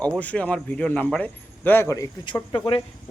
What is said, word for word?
অবশ্যই আমার ভিডিওর নাম্বারে দয়া করে একটু ছোট্ট করে